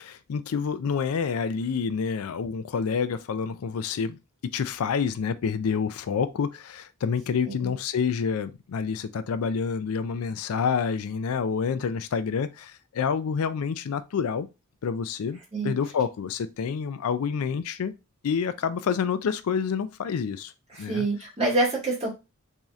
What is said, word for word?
em que vo não é ali, né, algum colega falando com você e te faz, né, perder o foco. Também creio que não Sim. seja ali você tá trabalhando e é uma mensagem, né, ou entra no Instagram, é algo realmente natural pra você Sim. perder o foco. Você tem um algo em mente e acaba fazendo outras coisas e não faz isso, né. Sim, mas essa questão